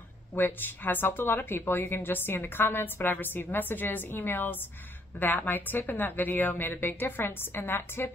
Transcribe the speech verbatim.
which has helped a lot of people. You can just see in the comments, but I've received messages, emails, that my tip in that video made a big difference. And that tip